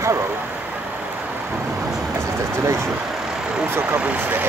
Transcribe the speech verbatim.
Harrow as a destination. It also covers the